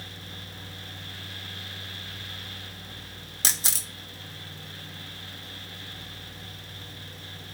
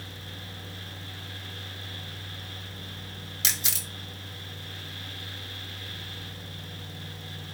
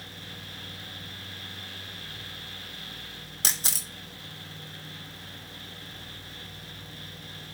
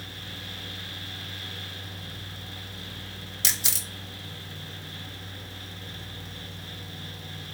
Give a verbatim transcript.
(no speech)